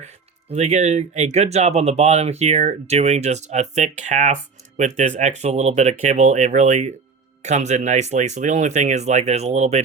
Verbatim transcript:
They get a good job on the bottom here, doing just a thick half with this extra little bit of kibble. It really comes in nicely. So the only thing is, like, there's a little bit